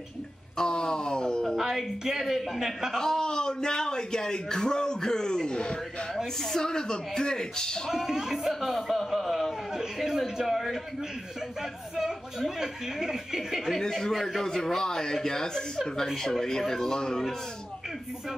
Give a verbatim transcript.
Oh. I get it now. Oh, now I get it. Grogu. Okay. Son of a bitch. In the dark. That's so cute, dude. And this is where it goes awry, I guess, eventually, if it loads.